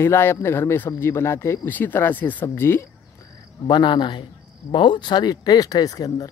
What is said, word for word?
महिलाएं अपने घर में सब्जी बनाते हैं, उसी तरह से सब्जी बनाना है। बहुत सारी टेस्ट है इसके अंदर।